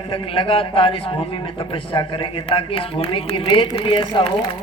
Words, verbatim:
तक लगातार इस भूमि में तपस्या करेंगे ताकि इस भूमि की रेत भी ऐसा हो